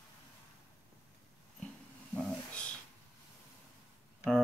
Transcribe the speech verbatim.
Nice.